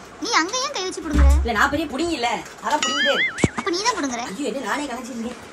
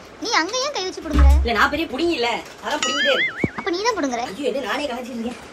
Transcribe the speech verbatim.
நீ அங்க ஏன் கை வச்சு புடுங்கற? இல்ல நான் பெரிய புடிங்க இல்ல. அத புடிங்கதே. அப்ப நீ தான் புடுங்கற. ஐயோ என்ன நானே கலச்சிட்டீங்க.